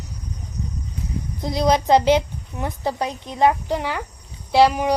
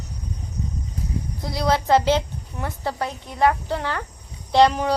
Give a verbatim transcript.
चुलीवरचा बेत मस्तपैकी लागतो ना, त्यामुळं